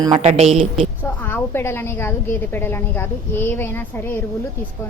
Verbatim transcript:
అన్నమాట daily. So ఆవు పెడలని కాదు, గేదె పెడలని కాదు, ఏవైనా సరే ఎరువులు తీసుకో